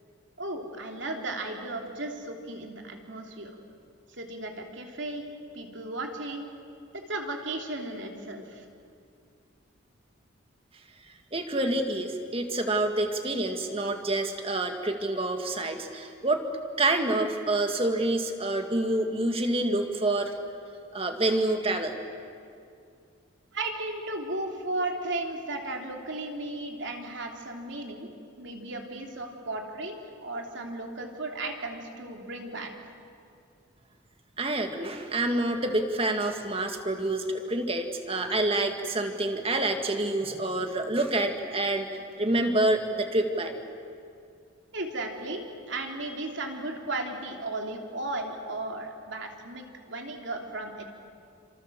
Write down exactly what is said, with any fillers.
Oh, I love the idea of just soaking in the atmosphere. Sitting at a cafe, people watching. It's a vacation in itself. It really is. It's about the experience, not just uh, tricking off sites. What kind of uh, stories uh, do you usually look for uh, when you travel? I tend to go for things that are locally made and have some meaning, maybe a piece of pottery or some local food items to bring back. I agree. I'm not a big fan of mass produced trinkets. Uh, I like something I'll actually use or look at and remember the trip by. Exactly, and maybe some good quality olive oil or balsamic vinegar from it.